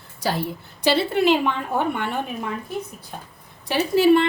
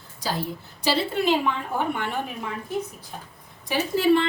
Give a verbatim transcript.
चाहिए। चरित्र निर्माण और मानव निर्माण की शिक्षा। चरित्र निर्माण